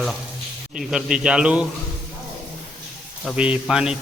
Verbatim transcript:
चलो मशीन कर दी चालू। अभी पानी